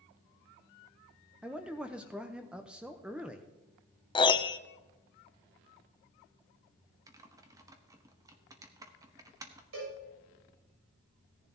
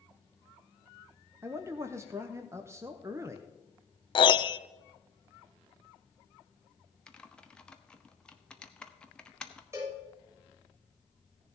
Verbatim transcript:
I wonder what has brought him up so early.